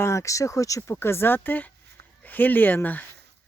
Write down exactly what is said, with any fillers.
Так, ще хочу показати Хелена.